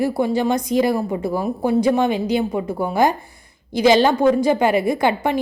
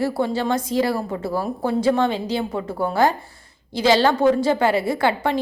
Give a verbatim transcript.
கொஞ்சமாக சீரகம் போட்டுக்கோங்க, கொஞ்சமாக வெந்தயம் போட்டுக்கோங்க. இதெல்லாம் பொரிஞ்ச பிறகு கட் பண்ணி